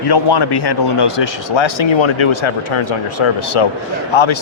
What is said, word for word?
you don't want to be handling those issues. The last thing you want to do is have returns on your service. So obviously